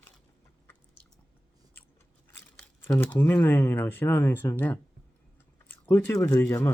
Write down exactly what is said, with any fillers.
저는 국민은행이랑 신한은행 쓰는데 꿀팁을 드리자면